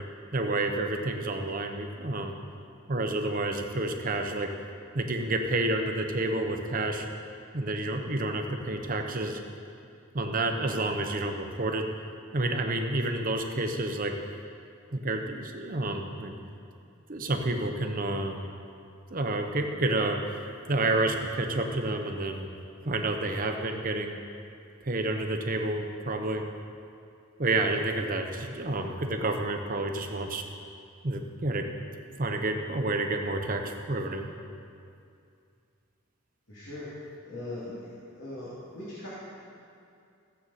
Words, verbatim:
That way, if everything's online, um, whereas otherwise, if it was cash, like like you can get paid under the table with cash, and then you don't you don't have to pay taxes on that as long as you don't report it. I mean, I mean, even in those cases, like, like um, some people can uh, uh, get, get a the I R S can catch up to them and then find out they have been getting paid under the table, probably. But yeah, I didn't think of that. Um, the government probably just wants to yeah, to find a, get, a way to get more tax revenue. For sure. Uh, uh, which kind